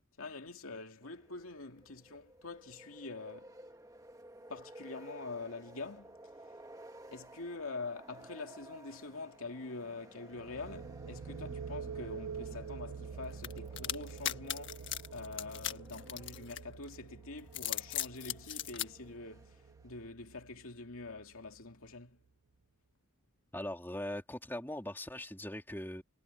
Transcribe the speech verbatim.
Tiens, Yanis, euh, je voulais te poser une question. Toi qui suis euh, particulièrement euh, la Liga, est-ce que euh, après la saison décevante qu'a eu, euh, qu'a eu le Real, est-ce que toi tu penses qu'on peut s'attendre à ce qu'il fasse des gros changements euh, d'un point de vue du mercato cet été pour euh, changer l'équipe et essayer de, de, de faire quelque chose de mieux euh, sur la saison prochaine? Alors, euh, contrairement au Barça, je te dirais que